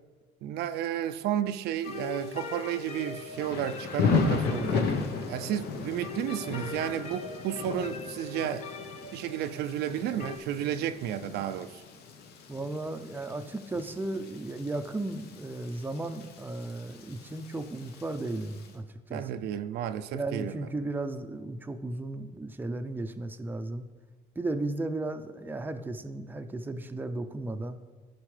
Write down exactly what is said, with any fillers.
Na- e, son bir şey, e, toparlayıcı bir şey olarak çıkarım orada soracağım. Ya siz ümitli misiniz? Yani bu bu sorun sizce bir şekilde çözülebilir mi? Çözülecek mi ya da daha doğrusu? Valla yani açıkçası yakın e, zaman e, için çok umut var değilim Ben açıkçası. de değilim, maalesef Yani değilim ben. çünkü biraz çok uzun şeylerin geçmesi lazım. Bir de bizde biraz ya herkesin herkese bir şeyler dokunmadan